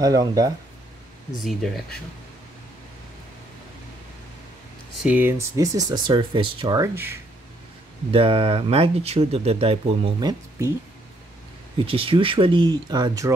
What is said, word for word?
along the z direction. Since this is a surface charge, the magnitude of the dipole moment, P, which is usually uh, drawn